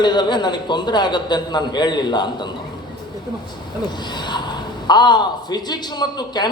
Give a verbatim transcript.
ಹೇಳಿದಾವೆ, ನನಗೆ ತೊಂದರೆ ಆಗುತ್ತೆ ಅಂತ ನಾನು ಹೇಳಲಿಲ್ಲ ಅಂತಂದ. ಆ ಫಿಸಿಕ್ಸ್ ಮತ್ತು